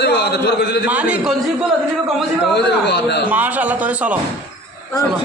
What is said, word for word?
মানে গঞ্জি গুলো দিবি কম দিবি মাশাআল্লাহ তোরে চলো চলো